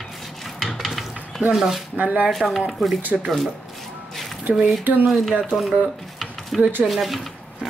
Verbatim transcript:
ഇതുണ്ടോ നല്ലതായിട്ട് അങ്ങ് പിടിച്ചിട്ടുണ്ട്. വെയിറ്റ് ഒന്നും ഇല്ലാത്തതുകൊണ്ട് ഇത് വെച്ച് തന്നെ